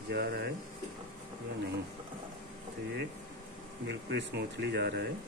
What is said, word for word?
जा रहा है या नहीं। तो ये बिल्कुल स्मूथली जा रहा है।